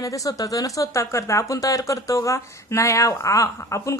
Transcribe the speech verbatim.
ते स्वतःच स्वतः करता. आपण तयार करतो का नाही? आपण